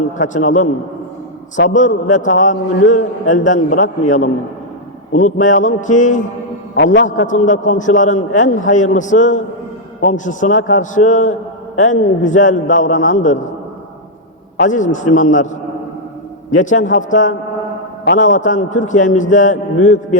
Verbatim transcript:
kaçınalım. Sabır ve tahammülü elden bırakmayalım. Unutmayalım ki Allah katında komşuların en hayırlısı komşusuna karşı en güzel davranandır. Aziz Müslümanlar, geçen hafta Anavatan Türkiye'mizde büyük bir